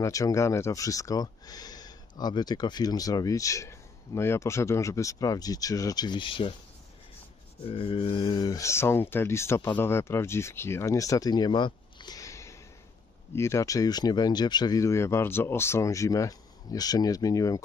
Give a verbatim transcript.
naciągane to wszystko, aby tylko film zrobić. No ja poszedłem, żeby sprawdzić, czy rzeczywiście yy, są te listopadowe prawdziwki, a niestety nie ma i raczej już nie będzie. Przewiduję bardzo ostrą zimę. Jeszcze nie zmieniłem